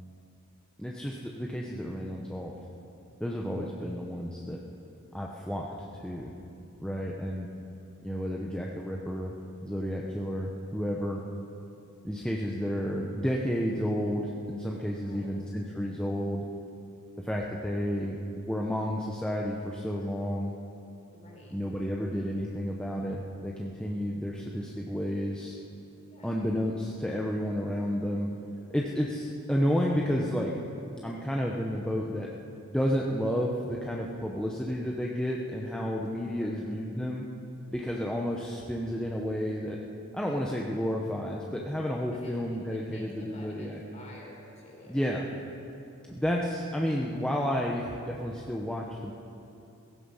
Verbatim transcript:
And it's just the, the cases that remain unsolved. Those have always been the ones that I've flocked to, right? And, you know, whether it be Jack the Ripper, Zodiac Killer, whoever, these cases that are decades old, in some cases even centuries old, the fact that they were among society for so long, nobody ever did anything about it. They continued their sadistic ways, unbeknownst to everyone around them. It's it's annoying because, like, I'm kind of in the boat that doesn't love the kind of publicity that they get and how the media has viewed them, because it almost spins it in a way that, I don't want to say glorifies, but having a whole film dedicated to the Zodiac. Yeah. That's, I mean, while I definitely still watch the